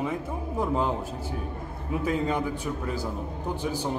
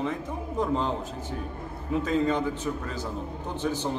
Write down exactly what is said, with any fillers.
Então, normal, a gente não tem nada de surpresa não. Todos eles são